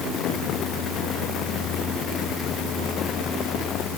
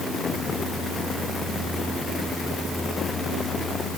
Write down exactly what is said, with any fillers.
(no speech)